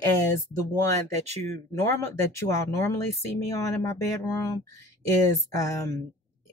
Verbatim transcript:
as the one that you normal that you all normally see me on in my bedroom is um,